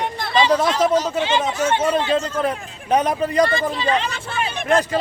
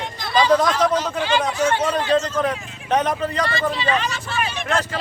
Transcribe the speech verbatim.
রাস্তা বন্ধ করে করেন, আপনারা করেন যেটি করেন, নাহলে আপনারা ইয়াতে করেন।